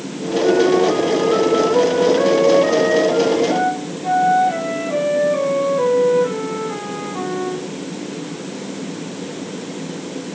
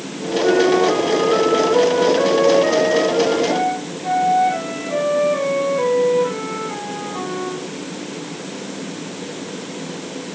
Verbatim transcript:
(no speech)